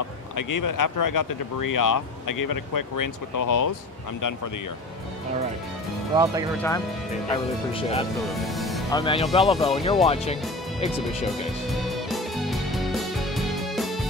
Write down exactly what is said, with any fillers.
I gave it, after I got the debris off, I gave it a quick rinse with the hose. I'm done for the year. All right. Well, thank you for your time. Thank you. I really appreciate it. Absolutely. I'm Emmanuel Beliveau, and you're watching Exhibit Showcase.